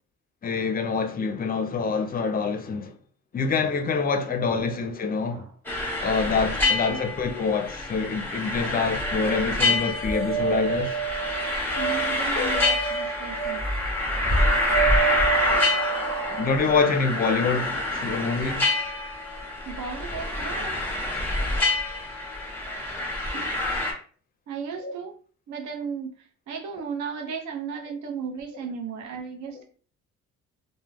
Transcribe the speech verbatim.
Uh, you can watch Lupin also, also Adolescence. You can you can watch Adolescence. You know, uh, that's that's a quick watch. So it, it just has four episodes or three episodes, I guess. Don't you watch any Bollywood movies? Bollywood, I used to, but then I don't know. Nowadays, I'm not into movies anymore. I used